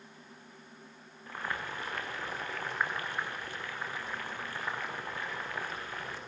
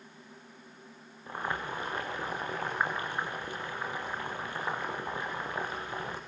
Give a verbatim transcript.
(no speech)